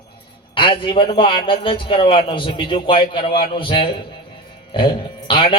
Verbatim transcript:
આ જીવનમાં આનંદ જ કરવાનો છે, બીજું કોઈ કરવાનું છે? આનંદ